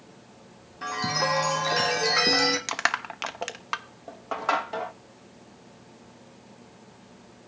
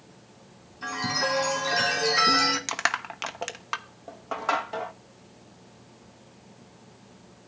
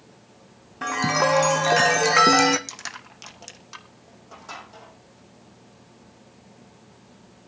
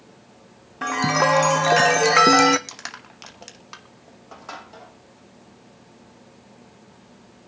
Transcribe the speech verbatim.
(no speech)